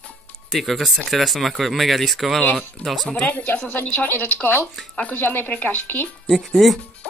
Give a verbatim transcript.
Ty kokos, tak teraz som ako mega riskoval, ale dal som to. Dobre, zatiaľ som sa ničoho nedotkol, ako žiadnej prekážky. Uh, uh,